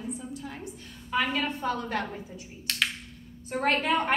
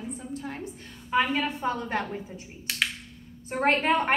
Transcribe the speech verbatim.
sometimes. I'm gonna follow that with a treat. So right now, I